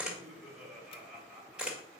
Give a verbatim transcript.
(no speech)